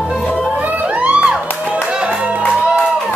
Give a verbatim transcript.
(no speech)